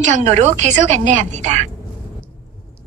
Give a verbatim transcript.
경로로 계속 안내합니다.